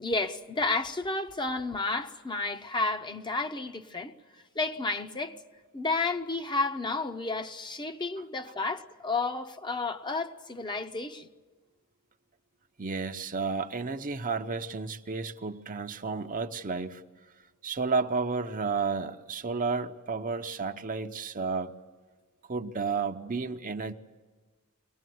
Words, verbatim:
Yes, the astronauts on Mars might have entirely different like mindsets than we have now. We are shaping the fast of uh, Earth civilization. Yes, uh, energy harvest in space could transform Earth's life. Solar power, uh, solar power satellites uh, could uh, beam ener-